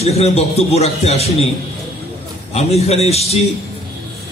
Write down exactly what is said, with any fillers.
এখানে বক্তব্য রাখতে আসিনি, আমি এখানে এসেছি